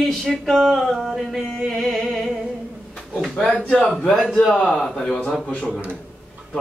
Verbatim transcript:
शिकार ने ओ बैठ जा बैठ जा, तालिबान साहब खुश हो गए।